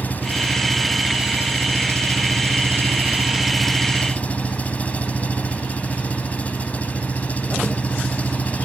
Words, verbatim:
(no speech)